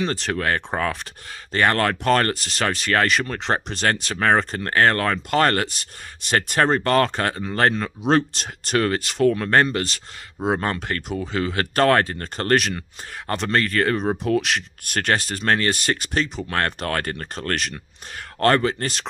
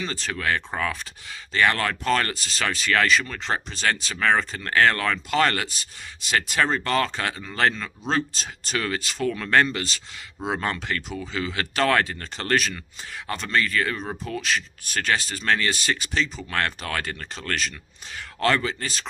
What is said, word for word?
the two aircraft. The Allied Pilots Association, which represents American airline pilots, said Terry Barker and Len Root, two of its former members, were among people who had died in the collision. Other media reports suggest as many as six people may have died in the collision. Eyewitness